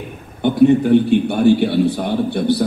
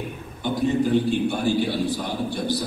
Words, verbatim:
अपने दल की बारी के अनुसार जब